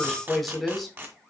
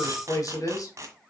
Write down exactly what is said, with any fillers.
first place it is.